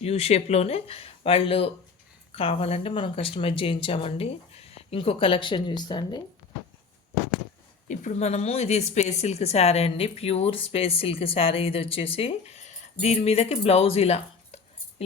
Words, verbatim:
You షేప్లోనే వాళ్ళు కావాలంటే మనం కస్టమైజ్ చేయించామండి. ఇంకో కలెక్షన్ చూస్తా అండి. ఇప్పుడు మనము ఇది స్పేస్ సిల్క్ శారీ అండి, ప్యూర్ స్పేస్ సిల్క్ శారీ. ఇది వచ్చేసి దీని మీదకి బ్లౌజ్ ఇలా